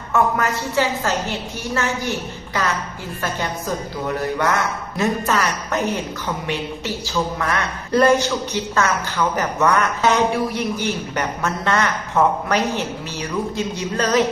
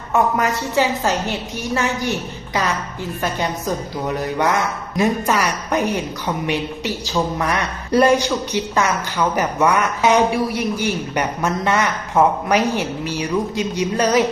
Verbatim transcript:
ออกมาชี้แจงสาเหตุที่น่าหยิกกลางอินสตาแกรมส่วนตัวเลยว่าเนื่องจากไปเห็นคอมเมนต์ติชมมาเลยฉุกคิดตามเขาแบบว่าแต่ดูยิ่งๆแบบมันหน้าเพราะไม่เห็นมีรูปยิ้มๆเลย